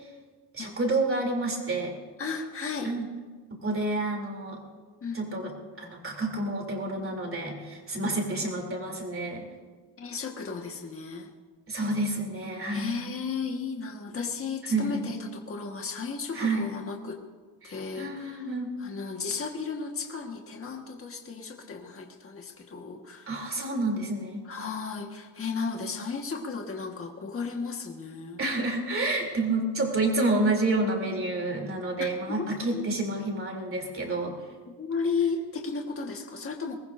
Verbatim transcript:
食堂がありまして、あ、はい。ここであの、うん、ちょっとあの価格もお手頃なので済ませてしまってますね。えー、食堂ですね。そうですね。はい。えー、いいな。私勤めていたところは社員食堂はなくって、あの自社ビルの地下にテナントとして飲食店が入ってたんですけど。ああ、そうなんですね。はい。えー、なので社員食堂ってなんか憧れますね。でもちょっといつも同じようなメニューなので、まあ、飽きてしまう日もあるんですけど。お泊まり的なことですか？それとも